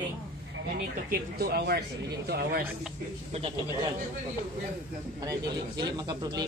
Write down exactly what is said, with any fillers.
You need to keep two hours. You need two hours for the chemical. Para dili dili magka-problem.